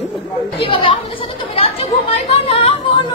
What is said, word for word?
কি বলে আমাদের সাথে তুমি রাত্রে ঘুমাইবা না? বলো।